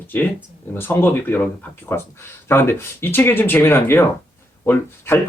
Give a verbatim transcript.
있지? 선거도 있고 여러 개 바뀌고 왔습니다. 자, 근데 이 책이 좀 재미난 게요. 달